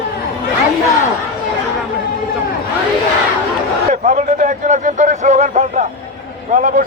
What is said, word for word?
একজন একজন করে স্লোগান পাল্টা